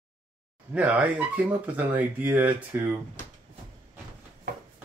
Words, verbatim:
Now, I came up with an idea to